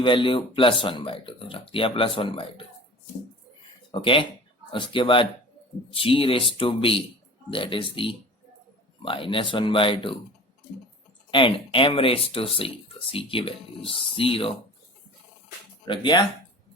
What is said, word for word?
Value plus one by two, तो रख दिया plus one by two. Okay, उसके बाद g raise to b that is the minus one by two and m raise to c, तो c की value zero रख दिया।